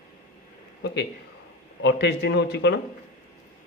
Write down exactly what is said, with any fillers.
okay अट्ठाईस दिन हूँ कौन